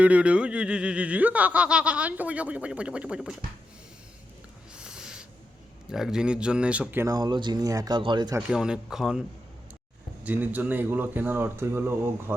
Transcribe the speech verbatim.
এক জিনির জন্য এসব কেনা হলো, যিনি একা ঘরে থাকে অনেকক্ষণ, যিনির জন্য এগুলো কেনার অর্থই হলো ও ঘর